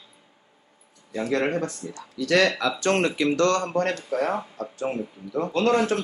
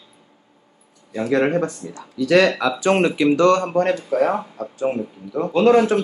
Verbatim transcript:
연결을 해봤습니다. 이제 앞쪽 느낌도 한번 해볼까요? 앞쪽 느낌도 오늘은 좀